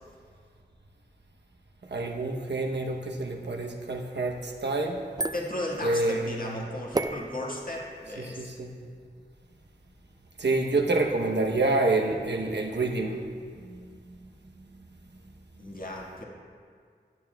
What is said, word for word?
¿Algún género que se le parezca al hardstyle? Dentro del hardstyle, eh, digamos, como por ejemplo el gore step. Sí, es... sí, sí. Sí, yo te recomendaría el, el, el rhythm. Ya.